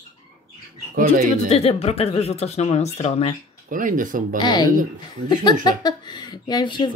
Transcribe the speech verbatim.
Kolejne. Gdzie ty tutaj ten brokat wyrzucasz na moją stronę? Kolejne są banany. Ej. No, gdzieś muszę. Ja już się